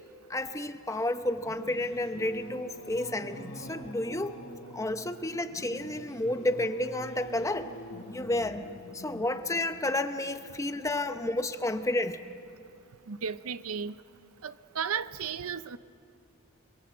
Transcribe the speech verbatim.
I feel powerful, confident, and ready to face anything. So, do you also feel a change in mood depending on the color you wear? So, what's your color make feel the most confident? Definitely. A color changes